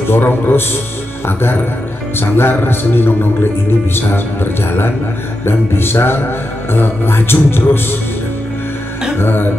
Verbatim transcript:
dorong terus agar Sanggar Seni Nong Nongkleng ini bisa berjalan dan bisa uh, maju terus. Uh,